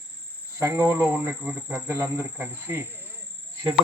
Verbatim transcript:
సంఘంలో ఉన్నటువంటి పెద్దలందరూ కలిసి సిద్ధ